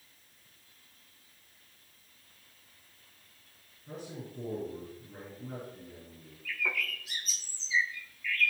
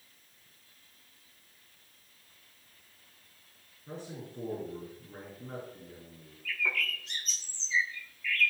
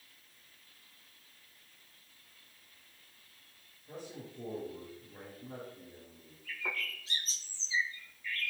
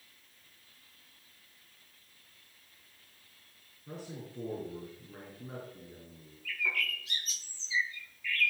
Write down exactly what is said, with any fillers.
Pressing forward, ranking up the enemy.